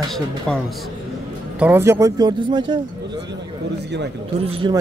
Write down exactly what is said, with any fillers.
Yaxshi, buqamiz. Tarozga qo'yib ko'rdingizmi aka? to'rt yuz yigirma kilo. to'rt yuz yigirma